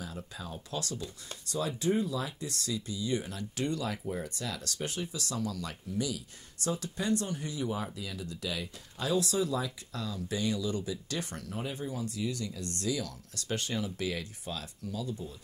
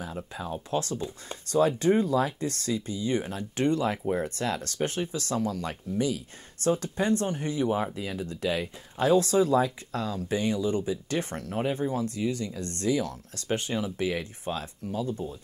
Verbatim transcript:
amount of power possible. So I do like this C P U, and I do like where it's at, especially for someone like me. So it depends on who you are at the end of the day. I also like um, being a little bit different. Not everyone's using a Xeon, especially on a B eighty-five motherboard.